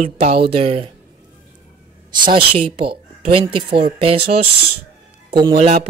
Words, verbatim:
powder sachet po, twenty-four pesos. Kung wala po